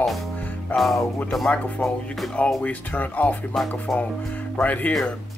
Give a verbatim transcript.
Uh, with the microphone, you can always turn off your microphone right here.